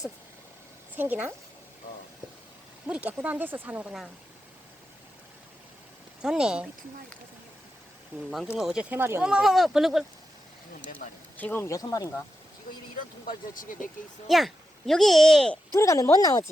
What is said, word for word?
생기나? 어. 물이 깨끗한 데서 사는구나. 좋네. 음, 망둥어 어제 세 마리였는데. 어머머머, 벌렁벌렁. 몇 마리? 지금 여섯 마리인가? 지금 이런 통발 저 집에 몇 개 있어? 야, 여기 들어가면 못 나오지.